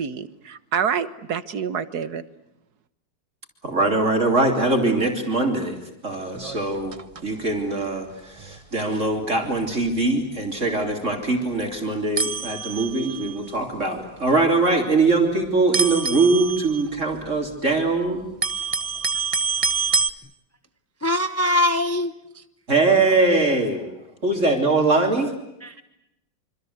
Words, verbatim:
All right, back to you, Mark David. All right, all right, all right. That'll be next Monday. Uh, so you can uh, download Got One T V and check out If My People next Monday at the movies. We will talk about it. All right, all right. Any young people in the room to count us down? Hi. Hey. Who's that? Noelani?